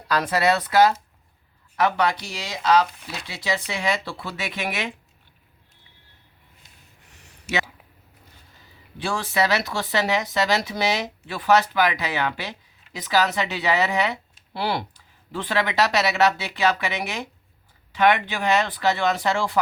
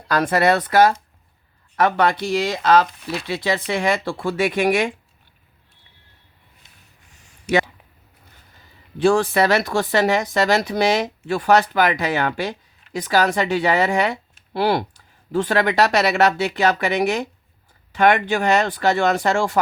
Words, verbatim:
Answer है उसका। अब बाकी ये आप लिटरेचर से है तो खुद देखेंगे। जो सेवेंथ क्वेश्चन है, सेवेंथ में जो फर्स्ट पार्ट है यहाँ पे, इसका आंसर डिजायर है। हम्म दूसरा बेटा पैराग्राफ देख के आप करेंगे। थर्ड जो है उसका जो आंसर है वो